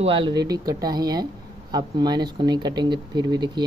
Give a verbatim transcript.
already कटा ही है, आप माइनस को नहीं काटेंगे तो फिर भी देखिए